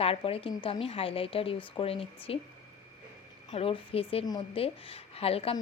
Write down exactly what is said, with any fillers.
তারপরে কিন্তু আমি হাইলাইটার ইউজ করে নিচ্ছি। আর ওর ফেসের মধ্যে হালকা